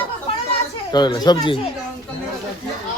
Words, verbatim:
করলা সবজি